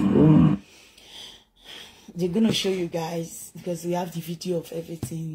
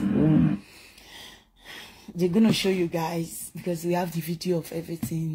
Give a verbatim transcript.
They're going to show you guys because we have the video of everything.